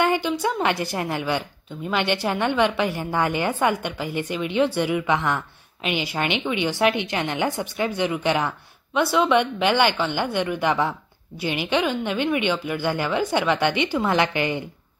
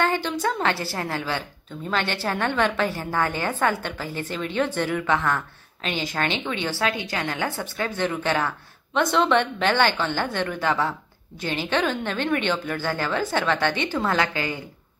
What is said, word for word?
आहे तुमचं माझ्या चॅनलवर। तुम्ही माझ्या चॅनलवर पहिल्यांदा आले असाल तर पहिलेचे व्हिडिओ जरूर पहा आणि अशा अनेक व्हिडिओसाठी चॅनलला सबस्क्राइब जरूर करा व सोबत बेल आयकॉनला जरूर दाबा, जेणेकरून नवीन व्हिडिओ अपलोड झाल्यावर सर्वात आधी तुम्हाला कळेल।